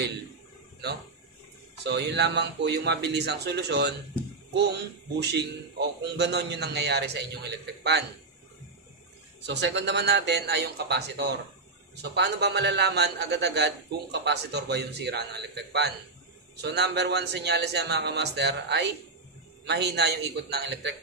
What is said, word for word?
no? So, yun lamang po yung mabilis ang solusyon kung bushing o kung ganon yung nangyayari sa inyong electric fan. So, second naman natin ay yung capacitor. So, paano ba malalaman agad-agad kung capacitor ba yung sira ng electric fan? So, number one senyales yan mga kamaster ay mahina yung ikot ng electric